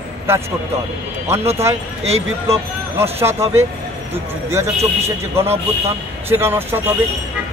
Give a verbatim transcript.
কাজ করতে হবে, অন্যথায় এই বিপ্লব নস্যাৎ হবে। দুই হাজার চব্বিশের যে গণ অভ্যুত্থান সেটা নস্যাৎ হবে।